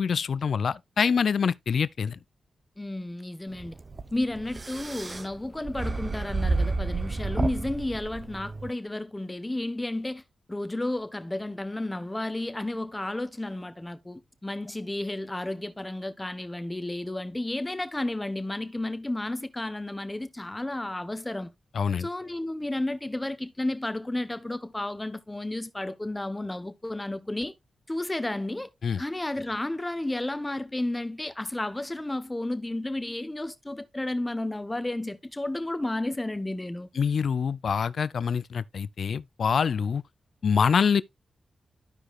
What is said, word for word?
Videos చూడడం వల్ల time అనేది మనకు తెలియట్లేదండి. హ్మ్. నిజమే అండి. మీరన్నట్టు నవ్వుకొని పడుకుంటారన్నారు గదా! పది నిమిషాలు. నిజంగా ఈ అలవాటు నాకు కూడా ఇదివరకు ఉండేది. ఏంటి అంటే రోజులో ఒక అర్ధగంటన్నా నవ్వాలి అనే ఒక ఆలోచన అనమాట నాకు. మంచిది హెల్ ఆరోగ్యపరంగా కానివ్వండి, లేదు అంటే ఏదైనా కానివ్వండి మనకి మనకి మానసిక ఆనందం అనేది చాలా అవసరం. సో, అవునండి. నేను మీరన్నట్టు ఇదివరకు ఇట్లనే పడుకునేటప్పుడు ఒక పావుగంట ఫోను జూసి పడుకుందాము, నవ్వుకొని అనుకుని చూసేదాన్ని. హ్మ్. కానీ అది రాను రాను ఎలా మారిపోయిందంటే, అసలు అవసరమా ఫోను? దీంట్లో వీడు ఏం జూసి చూపిత్తున్నాడని మనం నవ్వాలి అని చెప్పి చూడడం గూడా మానేశానండి నేను. మీరు బాగా గమనించినట్టయితే వాళ్ళు మనల్ని